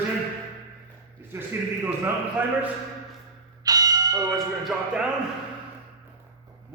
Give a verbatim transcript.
It's just going to be those mountain climbers. Otherwise, we're going to drop down.